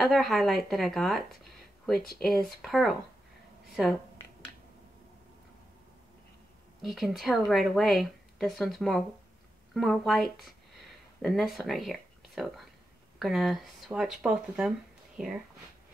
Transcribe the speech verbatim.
other highlight that I got, which is Pearl. So you can tell right away this one's more more white than this one right here. So I'm gonna swatch both of them here.